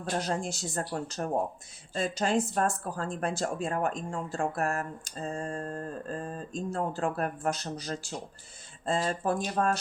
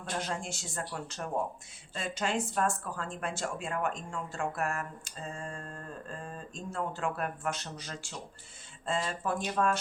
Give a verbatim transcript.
wrażenie się zakończyło. Część z Was, kochani, będzie obierała inną drogę, inną drogę w Waszym życiu, ponieważ